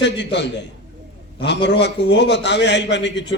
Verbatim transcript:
जीतल जाए। हमरो वो बतावे आई बानी कि